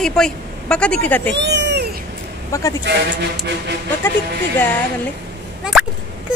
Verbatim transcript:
പോയി ബക്കത്തിക്ക് കത്തെ ബക്കത്തിക്ക് ബക്കത്തിക്ക് മല്ലേ